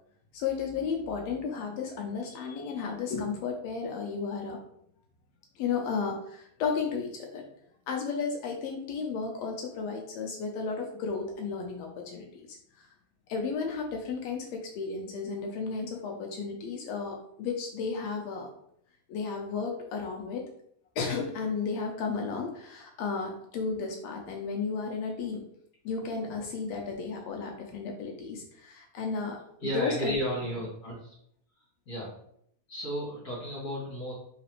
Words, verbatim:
So it is very important to have this understanding and have this comfort where uh, you are uh, you know uh, talking to each other. As well as, I think teamwork also provides us with a lot of growth and learning opportunities. Everyone have different kinds of experiences and different kinds of opportunities uh, which they have uh, they have worked around with and they have come along uh, to this path. And when you are in a team, you can uh, see that they have all have different abilities, and uh, Yeah, I those agree ab- on your points. Yeah. So talking about more